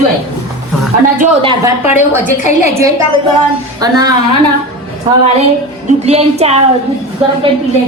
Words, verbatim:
અને જો દાળ ભાત પડ્યો હજી ખાઈ લેજે અને સવારે દૂધ લઈને ચા દૂધ ગરમ કરી પી લે.